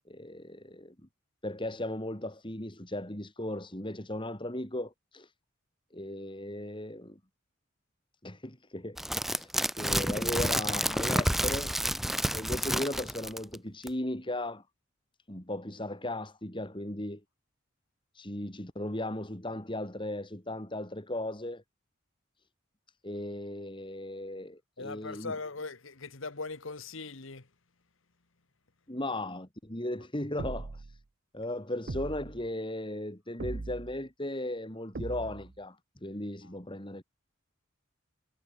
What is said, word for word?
eh, perché siamo molto affini su certi discorsi. Invece c'è un altro amico eh, che, che, che lavora all'estero, e invece lui è una persona molto più cinica, un po' più sarcastica, quindi ci, ci troviamo su, tanti altre, su tante altre cose. E, è una e... persona che, che ti dà buoni consigli? Ma ti dirò, è una persona che tendenzialmente è molto ironica, quindi si può prendere